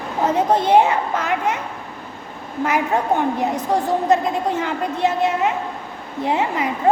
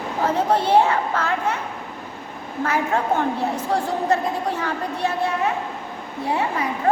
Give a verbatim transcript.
और देखो ये पार्ट है माइटोकॉन्ड्रिया, इसको जूम करके देखो यहाँ पे दिया गया है, यह है माइटो